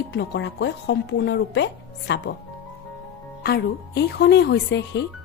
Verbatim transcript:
নকৰাকৈ সম্পূৰ্ণৰূপে চাব। আৰু এইখনেই হৈছে সেই